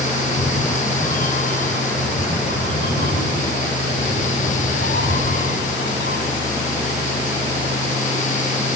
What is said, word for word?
(no speech)